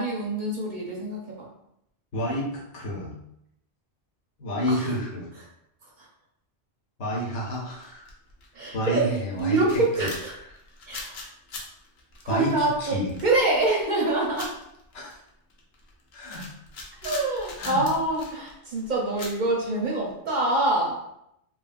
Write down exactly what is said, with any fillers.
아이 웃는 소리를 생각해봐. 와이크크, 와이흐흐, 와이하하, 와이헤헤, 와이크크, 와이키키. 그래! 아, 진짜 너 이거 재능 없다.